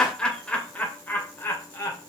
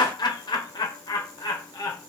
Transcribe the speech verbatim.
(no speech)